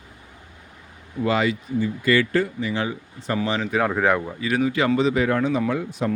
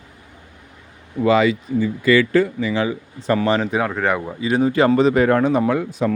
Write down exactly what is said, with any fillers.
വായി കേട്ട് നിങ്ങൾ സമ്മാനത്തിന് അർഹരാകുക. ഇരുന്നൂറ്റി അമ്പത് പേരാണ് നമ്മൾ